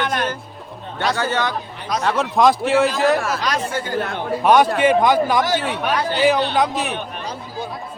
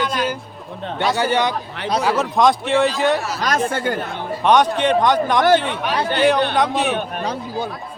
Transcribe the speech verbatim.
দেখা যাক এখন ফার্স্ট কে হয়েছে ফার্স্ট কে ফার্স্ট নাম কি এই নাম কি